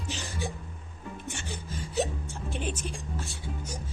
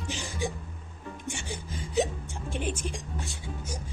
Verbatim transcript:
যাকে যাকে দেখছি